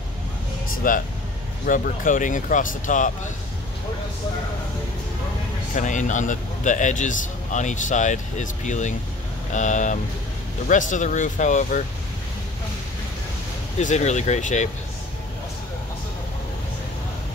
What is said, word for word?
So that rubber coating across the top, kind of in on the, the edges on each side is peeling. Um, the rest of the roof, however, is in really great shape.